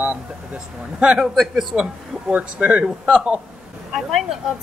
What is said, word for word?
Um, th this one. I don't think this one works very well. I find the